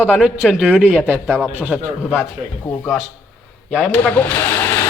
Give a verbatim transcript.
Ota nyt syntyy ydinjätettä, lapsoset hyvät, kuulkaas. Ja ei muuta kuin